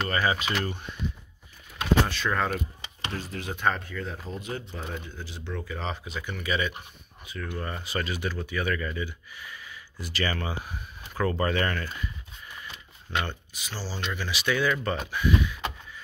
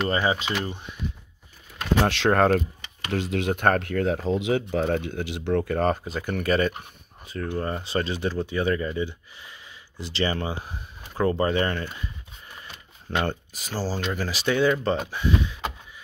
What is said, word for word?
I had to, I'm not sure how to, there's there's a tab here that holds it, but I, I just broke it off because I couldn't get it to, uh, so I just did what the other guy did, is jam a crowbar there, and it, now it's no longer going to stay there, but